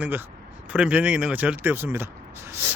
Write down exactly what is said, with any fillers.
있는 거, 프레임 변형이 있는 거 절대 없습니다.